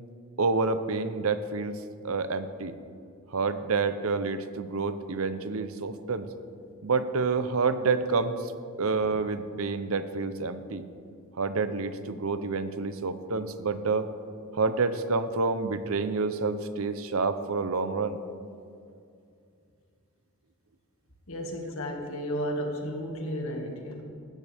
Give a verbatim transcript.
over a pain that feels uh, empty. Hurt that uh, leads to growth eventually it softens, but uh, hurt that comes uh, with pain that feels empty. Hurt that leads to growth eventually softens, but uh, hurt that's come from betraying yourself stays sharp for a long run. Yes, exactly. You are absolutely right, you know.